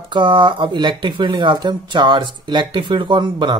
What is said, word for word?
आपका अब electric field निकालते हैं हम। चार्ज, इलेक्ट्रिक फील्ड कौन बनाता